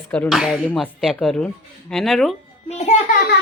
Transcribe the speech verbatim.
करून राहिली मस्त्या करून है ना रू.